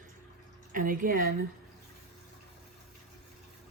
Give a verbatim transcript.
And again,